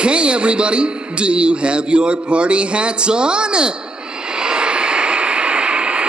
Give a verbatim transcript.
Hey everybody, do you have your party hats on?